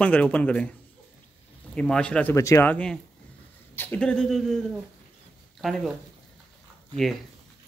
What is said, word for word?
Open करें open करें। ये माशरा से बच्चे आ गए हैं, इधर इधर इधर इधर खाने पे। ये